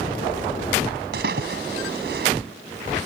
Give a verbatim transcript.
(no speech)